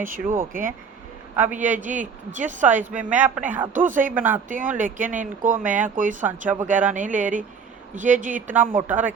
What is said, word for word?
शुरू हो गए हैं। अब ये जी जिस साइज़ में मैं अपने हाथों से ही बनाती हूँ, लेकिन इनको मैं कोई सांचा वगैरह नहीं ले रही। ये जी इतना मोटा